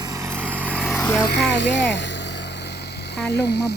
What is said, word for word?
เดี๋ยวพาแว่พาลงมา